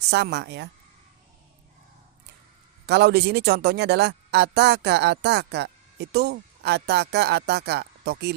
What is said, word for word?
sama ya. Kalau di sini contohnya adalah ataka ataka, itu ataka ataka tokil